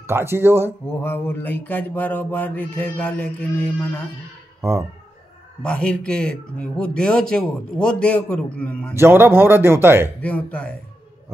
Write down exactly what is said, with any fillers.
का चीज है वो है वो लड़का बराबर दिखेगा लेकिन ये मना हाँ बाहर के वो देव चे वो वो देव के रूप में माना जौरा भौरा देवता है देवता है